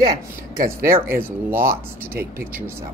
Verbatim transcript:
Because there is lots to take pictures of.